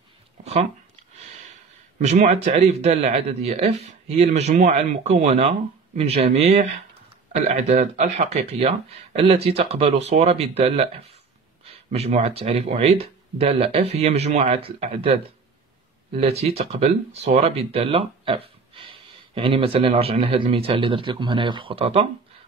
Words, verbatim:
واخا مجموعة تعريف دالة عددية f هي المجموعة المكونة من جميع الأعداد الحقيقية التي تقبل صورة بالدالة f. مجموعة تعريف أعيد دالة f هي مجموعة الأعداد التي تقبل صورة بالدالة f. يعني مثلا رجعنا هذا المثال اللي درت لكم هنايا في الخطاطة،